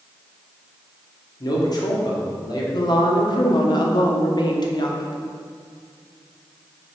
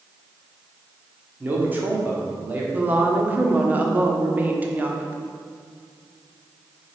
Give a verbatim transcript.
No patrol boat, Leif Milon and Cremona alone remained to the occupant.